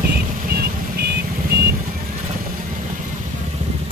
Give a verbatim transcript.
(no speech)